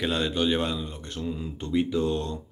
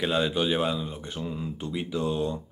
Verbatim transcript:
que las de dos llevan lo que es un tubito